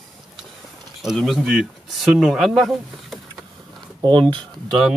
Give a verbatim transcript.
Also wir müssen die Zündung anmachen und dann